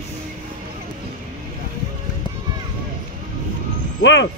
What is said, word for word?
Whoa!